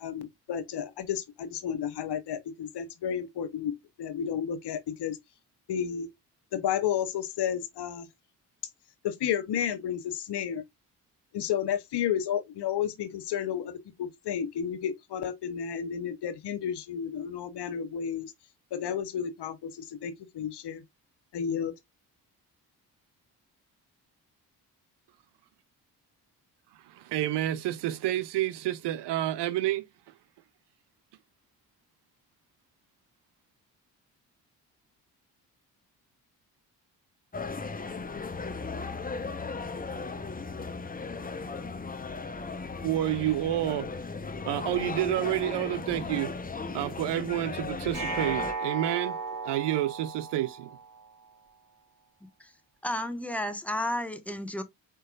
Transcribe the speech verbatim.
Um, but uh, I just I just wanted to highlight that because that's very important that we don't look at, because the the Bible also says uh, the fear of man brings a snare. And so that fear is, al- you know, always being concerned about what other people think, and you get caught up in that, and then it, that hinders you in, in all manner of ways. But that was really powerful, sister. Thank you for your share. I yield. Amen. Sister Stacy, Sister uh, Ebony. For you all. Uh, oh, you did already, Elder. Thank you uh, for everyone to participate. Amen. Uh, yo, Sister Stacy. Um, yes, I enjoy